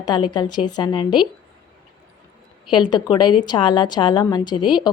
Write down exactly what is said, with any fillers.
తాలికలు చేశానండి. హెల్త్కి కూడా ఇది చాలా చాలా మంచిది.